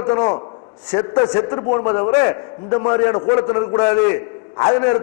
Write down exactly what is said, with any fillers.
செத்த செத்துட்டு போகணுமே தவிர இந்த மாதிரியான கோலத்தில் இருக்கக்கூடாது. அதே நேரத்தில்